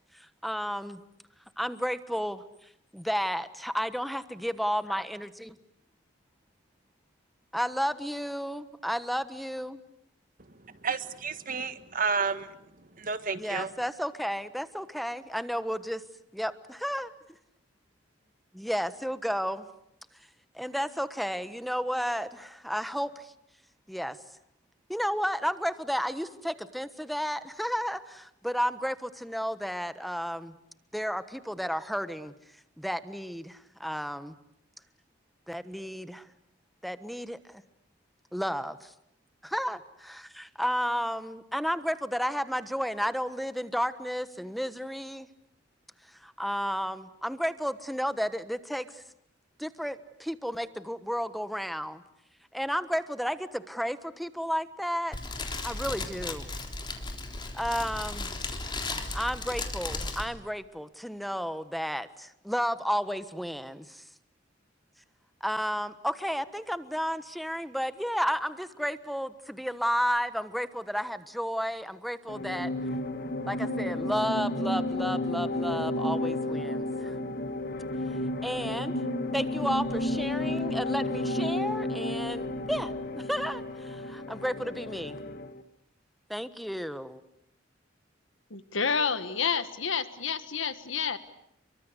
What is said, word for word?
Um, I'm grateful that I don't have to give all my energy. I love you. I love you. Excuse me. Um, no, thank yes, you. Yes, that's okay. That's okay. I know we'll just, yep. Yes, he'll go. And that's okay. You know what? I hope, yes. You know what? I'm grateful that I used to take offense to that, but I'm grateful to know that um, there are people that are hurting that need, um, that need, that need love. um, and I'm grateful that I have my joy and I don't live in darkness and misery. Um, I'm grateful to know that it, it takes different people make the world go round. And I'm grateful that I get to pray for people like that. I really do. Um, I'm grateful. I'm grateful to know that love always wins. Um, okay, I think I'm done sharing, but yeah, I, I'm just grateful to be alive. I'm grateful that I have joy. I'm grateful that, like I said, love, love, love, love, love always wins. And thank you all for sharing and letting me share. And yeah, I'm grateful to be me. Thank you. Girl, yes, yes, yes, yes, yes.